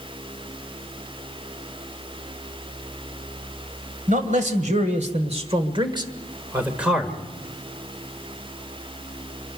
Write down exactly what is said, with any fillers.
Not less injurious than the strong drinks are the karg.